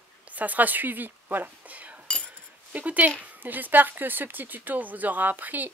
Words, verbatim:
ça sera suivi. Voilà. Écoutez, j'espère que ce petit tuto vous aura appris